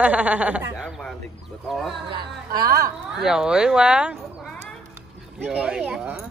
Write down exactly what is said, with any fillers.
Chả mà thì to lắm. Giỏi quá. Giỏi quá.